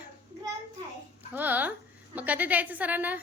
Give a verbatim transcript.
ग्रंथ आहे. हो, मग कधी द्यायचं सरांना?